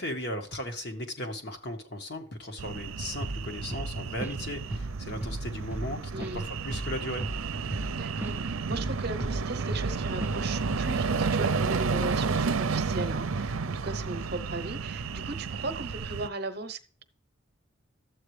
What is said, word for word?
Et oui, alors traverser une expérience marquante ensemble peut transformer une simple connaissance en vraie amitié. C'est l'intensité du moment qui compte parfois plus que la durée. D'accord. Moi, je trouve que l'intensité, c'est quelque chose qui rapproche plus vite, tu vois, qu'on a des relations superficielles, hein. En tout cas, c'est mon propre avis. Du coup, tu crois qu'on peut prévoir à l'avance